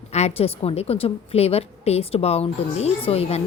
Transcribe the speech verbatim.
Add చేసుకోండి, కొంచెం flavour taste బాగుంటుంది. సో ఇవన్నీ